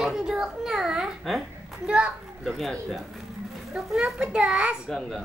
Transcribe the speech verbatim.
Duduknya. Hah? Duduk. Duduknya ada. Duduknya pedas. Enggak, enggak.